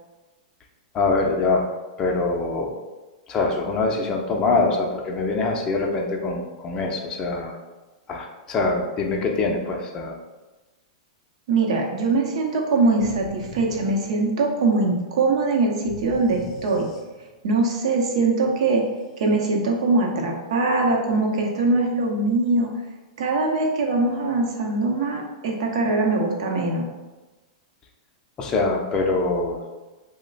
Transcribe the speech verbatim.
A ver, ya, pero, o sea, eso es una decisión tomada, o sea, ¿por qué me vienes así de repente con, con eso? O sea, ah, o sea, dime qué tienes, pues, o sea, Mira, yo me siento como insatisfecha, me siento como incómoda en el sitio donde estoy. No sé, siento que, que me siento como atrapada, como que esto no es lo mío. Cada vez que vamos avanzando más, esta carrera me gusta menos. o sea, pero,